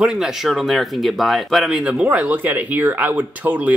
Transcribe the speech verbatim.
putting that shirt on there, I can get by it. But I mean, the more I look at it here, I would totally